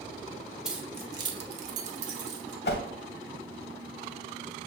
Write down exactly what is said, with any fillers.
(no speech)